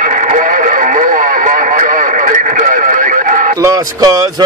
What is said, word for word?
Lost cause.